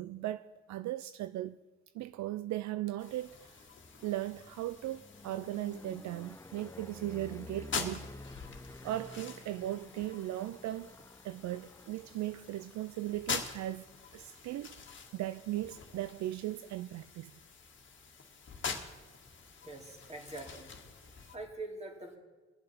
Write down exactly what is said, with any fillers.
but others struggle because they have not yet learned how to organize their time, make the decision carefully, or think about the long term effort, which makes responsibility as still that needs their patience and practice. Yes, exactly. I feel that the